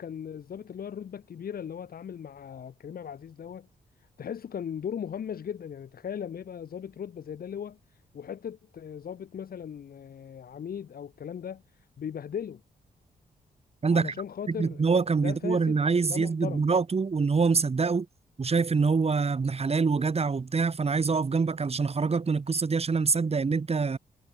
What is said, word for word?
كان الضابط اللي هو الرتبه الكبيره اللي هو اتعامل مع كريم عبد العزيز دوت. تحسه كان دوره مهمش جدا يعني. تخيل لما يبقى ضابط رتبه زي ده لواء، وحته آه، ضابط مثلا آه، عميد او الكلام ده بيبهدله عندك حق. علشان فكرة خاطر ان هو كان ده بيدور ان فاسد عايز وده يثبت محترم. براءته وان هو مصدقه وشايف ان هو ابن حلال وجدع وبتاع، فانا عايز اقف جنبك علشان اخرجك من القصة دي عشان انا مصدق ان انت